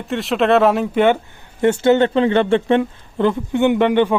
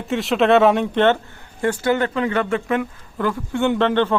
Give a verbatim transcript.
তিরিশশো টাকা running pair. Style দেখবেন, graph দেখবেন, রফিক পিজন ব্র্যান্ডের